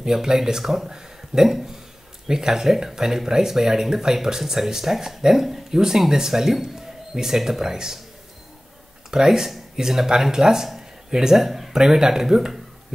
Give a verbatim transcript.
we apply discount, then we calculate final price by adding the five percent service tax. Then using this value, we set the price. Price is in a parent class. It is a private attribute.